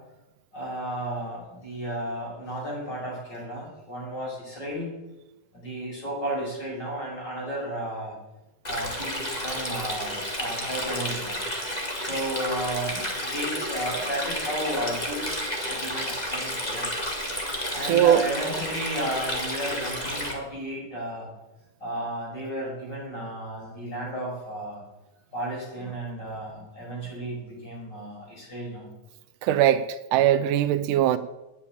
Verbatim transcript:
uh, the uh, northern part of Kerala. One was Israel, the so-called Israel now, and another uh, uh, he is from uh, uh, South America. So uh, these uh, that is how uh, Jews these things work. And uh, So eventually, uh, in the year nineteen forty-eight, uh, uh, they were given uh, the land of uh, Palestine, and uh, eventually it became uh, Israel now. correct. I agree with you on.